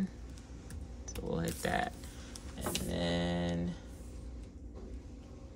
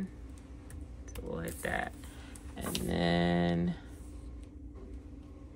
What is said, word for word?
So we'll hit that. And then